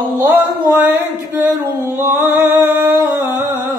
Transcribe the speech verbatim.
الله أكبر الله